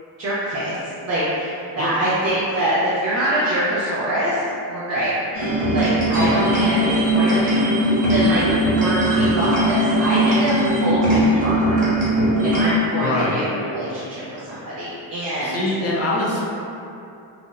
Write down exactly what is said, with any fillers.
jerk face, like, that I think that if you're not a Jerkosaurus, we're great. Like, I don't see any point of then, like, working on this. I need a full-time partner if I'm going to Right. be in a relationship with somebody, and See, and honest